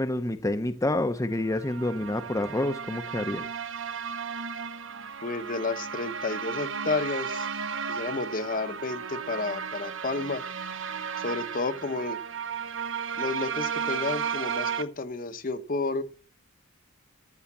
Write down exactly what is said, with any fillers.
menos mitad y mitad o seguiría siendo dominada por arroz? ¿Cómo quedaría? Pues de las treinta y dos hectáreas quisiéramos dejar veinte para, para palma, sobre todo como los lotes que tengan como más contaminación por,